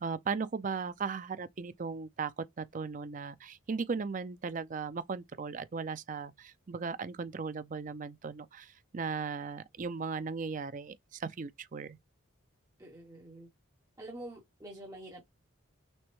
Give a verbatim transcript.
ah, paano ko ba kahaharapin itong takot na 'to 'no, na hindi ko naman talaga makontrol at wala sa kumbaga uncontrollable naman 'to 'no, na yung mga nangyayari sa future. Mm, mm. Alam mo medyo mahirap